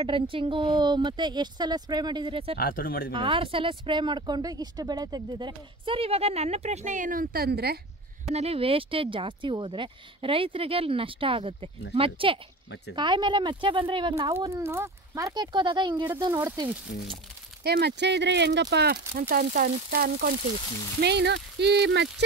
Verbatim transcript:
ಡ್ರಂಚಿಂಗು ಮತ್ತೆ ಎಷ್ಟು ಸಲ ಸ್ಪ್ರೇ ಮಾಡಿದಿರಿ ಸರ್? ಆರು ಸಲ ಸ್ಪ್ರೇ ಮಾಡ್ಕೊಂಡು ಇಷ್ಟು ಬೆಳೆ ತೆಗೆದಿದ್ದಾರೆ ಸರ್. ಇವಾಗ ನನ್ನ ಪ್ರಶ್ನೆ ಏನು ಅಂತಂದ್ರೆ, ನಲ್ಲಿ ವೇಸ್ಟೇಜ್ ಜಾಸ್ತಿ ಹೋದ್ರೆ ರೈತರಿಗೆ ನಷ್ಟ ಆಗುತ್ತೆ. ಮಚ್ಚೆ ಕಾಯಿ ಮೇಲೆ ಮಚ್ಚೆ ಬಂದ್ರೆ ಇವಾಗ ನಾವು ಮಾರ್ಕೆಟ್ಗೆ ಹೋದಾಗ ಹಿಂಗೆ ಹಿಡಿದು ನೋಡ್ತೀವಿ, ಏ ಮಚ್ಚೆ ಇದ್ರೆ ಹೆಂಗಪ್ಪ ಅಂತ ಅಂತ ಅಂತ ಅನ್ಕೊಂತೀವಿ. ಮೇಯ್ನು ಈ ಮಚ್ಚೆ